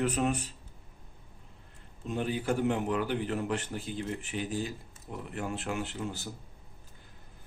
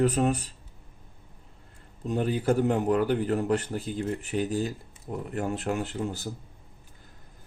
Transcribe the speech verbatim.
Biliyorsunuz. Bunları yıkadım ben bu arada. Videonun başındaki gibi şey değil. O yanlış anlaşılmasın.